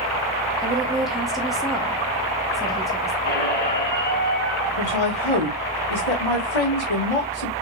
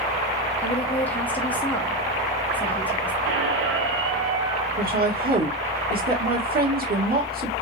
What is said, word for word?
Evidently it has to be so, said he to himself. What I hope is that my friends will not